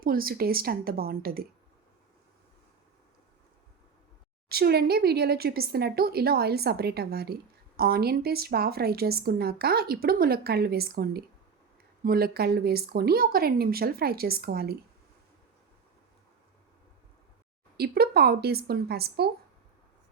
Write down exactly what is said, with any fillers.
పులుసు టేస్ట్ అంత బాగుంటుంది. చూడండి, వీడియోలో చూపిస్తున్నట్టు ఇలా ఆయిల్ సపరేట్ అవ్వాలి. ఆనియన్ పేస్ట్ బాగా ఫ్రై చేసుకున్నాక ఇప్పుడు ములక్కాడలు వేసుకోండి. ములక్కాడలు వేసుకొని ఒక రెండు నిమిషాలు ఫ్రై చేసుకోవాలి. ఇప్పుడు పావు టీ స్పూన్ పసుపు,